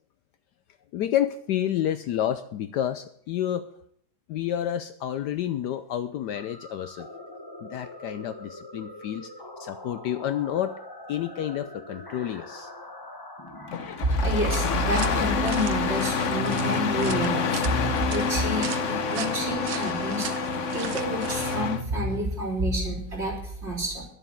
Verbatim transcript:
We can feel less lost because you we are us already know how to manage ourselves. That kind of discipline feels supportive and not any kind of controlling us. Yes, that kind of matters more than we realize. But change, but change happens. People with strong family foundation adapt faster.